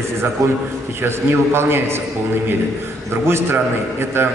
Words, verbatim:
Если закон сейчас не выполняется в полной мере. С другой стороны, это